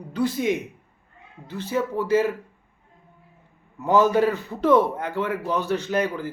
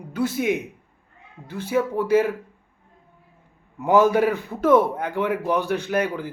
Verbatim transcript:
দুষে দুষে পোদের মলদারের ফুটো একেবারে গজ দিয়ে সেলাই করে দিত।